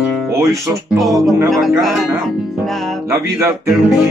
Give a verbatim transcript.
Hoy sos toda una bacana, la vida te ríe.